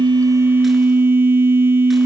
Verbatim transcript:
(no speech)